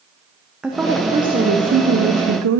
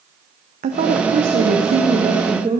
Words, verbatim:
I found it personally intriguing that the